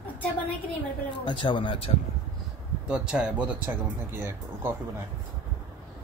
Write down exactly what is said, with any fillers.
अच्छा बना कि नहीं मेरे पहले? अच्छा बना, अच्छा बना तो अच्छा है, बहुत अच्छा है, किया है कॉफी बनाया।